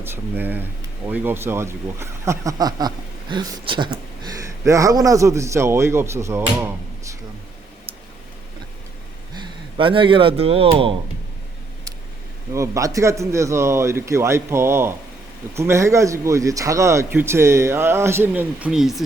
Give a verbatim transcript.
참네, 어이가 없어가지고. 참, 내가 하고 나서도 진짜 어이가 없어서. 참. 만약에라도 마트 같은 데서 이렇게 와이퍼 구매해가지고 이제 자가 교체하시는 분이 있으시면